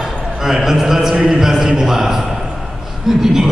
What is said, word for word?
All right, let's let's hear your best evil laugh.